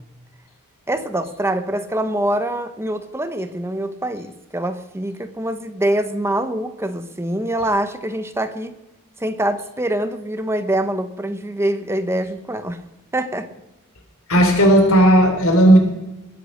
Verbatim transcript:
Essa da Austrália parece que ela mora em outro planeta e não em outro país. Que ela fica com umas ideias malucas, assim, e ela acha que a gente está aqui sentado esperando vir uma ideia maluca pra gente viver a ideia junto com ela. Acho que ela tá. Ela me